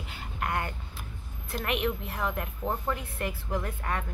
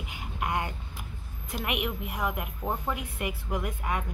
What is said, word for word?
at tonight. It will be held at four forty-six Willis Avenue.